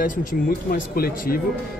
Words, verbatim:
parece um time muito mais coletivo